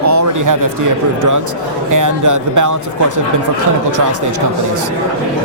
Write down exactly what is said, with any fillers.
already have F D A-approved drugs, and uh, the balance, of course, have been for clinical trial stage companies.